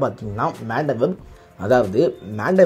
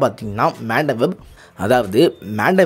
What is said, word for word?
பார்த்தீங்கன்னா மேண்டவெப். அதாவது மேண்டவெப்